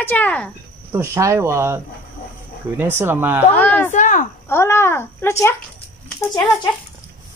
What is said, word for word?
cha tôi sai và gửi đến xưa là mà tôi làm sao ờ là nó chết nó chết là chết